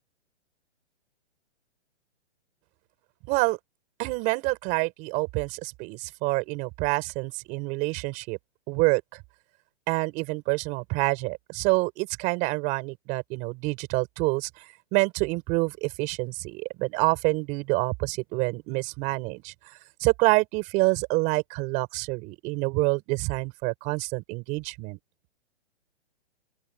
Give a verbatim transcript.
Well, and mental clarity opens a space for, you know, presence in relationship, work, and even personal project. So it's kind of ironic that, you know, digital tools meant to improve efficiency, but often do the opposite when mismanaged. So clarity feels like a luxury in a world designed for constant engagement.